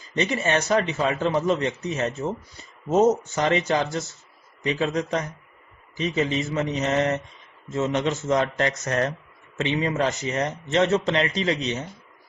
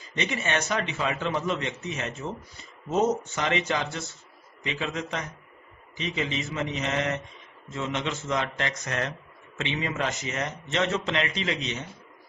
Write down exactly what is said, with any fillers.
लेकिन ऐसा डिफॉल्टर मतलब व्यक्ति है जो वो सारे चार्जेस पे कर देता है, ठीक है, लीज मनी है, जो नगर सुधार टैक्स है, प्रीमियम राशि है, या जो पेनल्टी लगी है